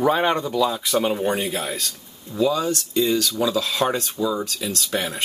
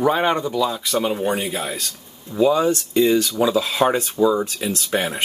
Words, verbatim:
Right out of the blocks, I'm going to warn you guys. Was is one of the hardest words in Spanish.